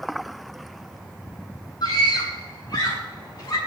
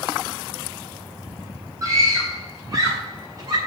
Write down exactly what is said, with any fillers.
(no speech)